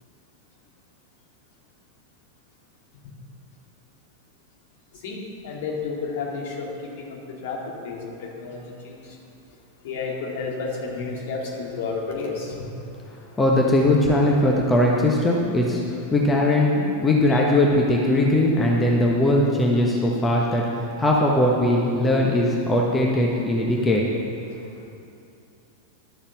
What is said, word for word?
See, and then you could have the issue of keeping up with rapid pace of technology change. A I could help us reduce upskill through our careers. Oh, that's a huge challenge for the current system. It's we carry, we graduate with a degree, and then the world changes so fast that half of what we learn is outdated in a decade.